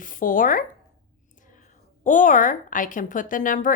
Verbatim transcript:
four, or I can put the number